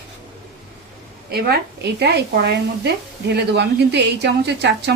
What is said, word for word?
এবার এইটা এই কড়াইয়ের মধ্যে ঢেলে দেবো। আমি কিন্তু এই চামচের চার চামচ